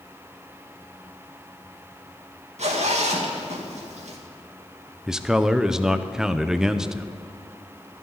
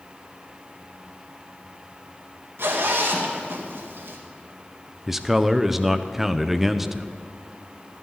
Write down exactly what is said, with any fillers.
His color is not counted against him.